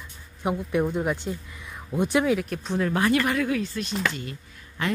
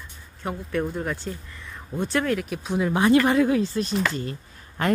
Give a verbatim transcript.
경국 배우들 같이 어쩌면 이렇게 분을 많이 바르고 있으신지.